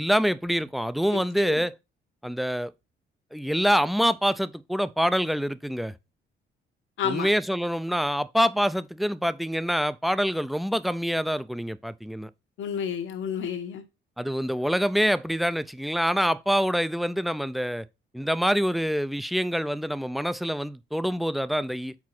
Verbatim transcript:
இல்லாம எப்படி இருக்கும்? அதுவும் வந்து அந்த எல்லா அம்மா பாசத்துக்கு கூட பாடல்கள் இருக்குங்க. ஆமா. உண்மைய சொல்லணும்னா, அப்பா பாசத்துக்குன்னு பார்த்தீங்கன்னா, பாடல்கள் ரொம்ப கம்மியா தான் இருக்கும் நீங்க பார்த்தீங்கன்னா. உண்மை ஐயா, உண்மை ஐயா. அது இந்த உலகமே அப்படிதான்னு வச்சுக்கங்களேன். ஆனா, அப்பாவோட இது வந்து நம்ம அந்த இந்த மாரி ஒரு விஷயங்கள் வந்து நம்ம மனசுல வந்து தொடும்போது, அதான் அந்த இ